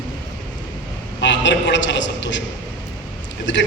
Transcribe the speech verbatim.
మా అందరికి కూడా చాలా సంతోషం. ఎందుకంటే